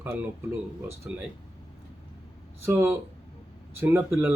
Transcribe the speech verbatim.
కాళ్ళ నొప్పులు వస్తున్నాయి. సో చిన్నపిల్లల